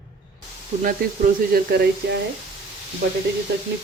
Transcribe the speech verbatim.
पुन्हा तीच प्रोसिजर करायची आहे. बटाट्याची चटणी